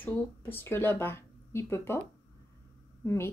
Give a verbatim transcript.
Toujours parce que là-bas, il peut pas. Mais